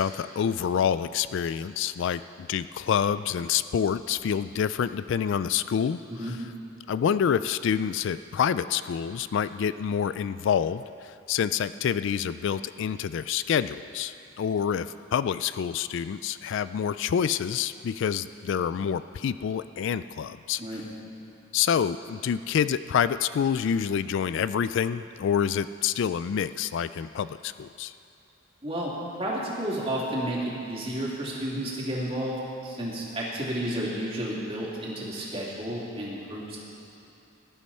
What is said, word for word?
about the overall experience. Like, do clubs and sports feel different depending on the school? I wonder if students at private schools might get more involved since activities are built into their schedules, or if public school students have more choices because there are more people and clubs. So, do kids at private schools usually join everything, or is it still a mix like in public schools? Well, private schools often make it easier for students to get involved since activities are usually built into the schedule in groups